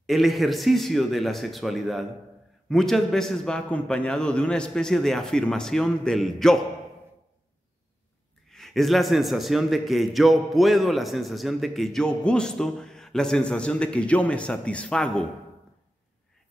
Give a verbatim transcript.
El ejercicio de la sexualidad muchas veces va acompañado de una especie de afirmación del yo. Es la sensación de que yo puedo, la sensación de que yo gusto, la sensación de que yo me satisfago.